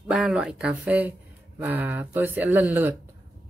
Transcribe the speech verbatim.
ba loại cà phê và tôi sẽ lần lượt